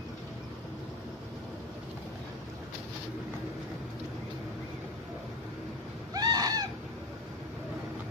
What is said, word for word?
(no speech)